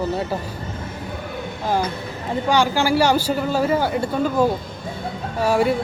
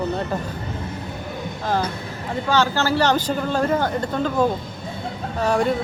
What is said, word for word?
തോന്നുന്നു കേട്ടോ. ആ അതിപ്പോൾ ആർക്കാണെങ്കിലും ആവശ്യമുള്ളവർ എടുത്തുകൊണ്ട് പോകും. അവർ